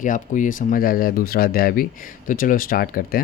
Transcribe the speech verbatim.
कि आपको ये समझ आ जाए दूसरा अध्याय भी। तो चलो स्टार्ट करते हैं।